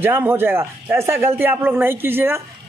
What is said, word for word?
जाम हो जाएगा। ऐसा गलती आप लोग नहीं कीजिएगा।